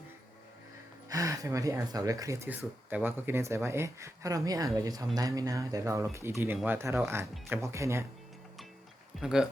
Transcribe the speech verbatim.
เป็นวันที่อ่านสอบและเครียดที่สุดแต่ว่าก็คิดในใจว่าเอ๊ะถ้าเราไม่อ่านเราจะทำได้ไหมนะแต่เราเราคิดอีกทีหนึ่งว่าถ้าเราอ่านเฉพาะแค่นี้มันก็